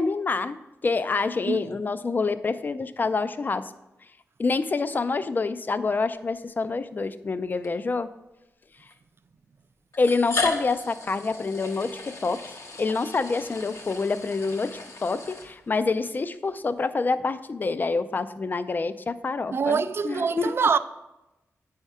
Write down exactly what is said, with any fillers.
terminar, que a gente, o nosso rolê preferido de casal é churrasco. E nem que seja só nós dois. Agora eu acho que vai ser só nós dois, que minha amiga viajou. Ele não sabia assar carne, aprendeu no TikTok. Ele não sabia acender o fogo, ele aprendeu no TikTok. Mas ele se esforçou para fazer a parte dele. Aí eu faço vinagrete e a farofa. Muito, muito bom.